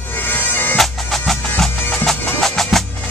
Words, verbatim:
(no speech)